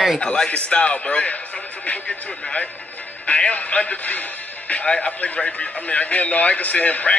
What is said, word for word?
I like your style, bro. Yeah, so, so we'll get to it, man. I, I am undefeated. I, I play right. I mean, I, you know, I ain't gonna sit here and brag.